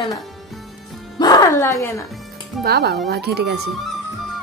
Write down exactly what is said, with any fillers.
না, ভাল লাগে না। বাবা বাবা, ঠিক আছে।